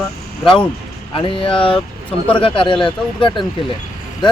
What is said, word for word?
Ground आणि संपर्क कार्यालयाचं उद्घाटन केलं आहे.